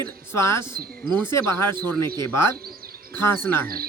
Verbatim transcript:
श्वास मुंह से बाहर छोड़ने के बाद खांसना है।